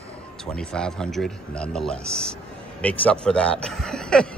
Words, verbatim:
twenty-five hundred nonetheless. Makes up for that.